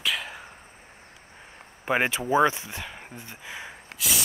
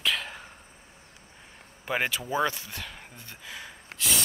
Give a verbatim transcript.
but it's worth th